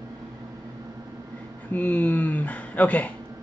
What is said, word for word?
Hmm, okay.